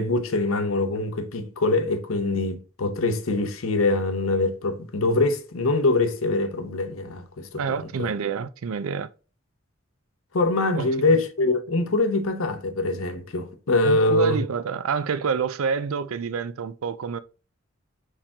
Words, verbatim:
Le bucce rimangono comunque piccole e quindi potresti riuscire a non aver pro- dovresti, non dovresti avere problemi a questo È ottima punto. idea, ottima idea, Formaggi ottima. invece, un purè di patate, per esempio. Un purè di Eh, patate, anche quello freddo che diventa un po' come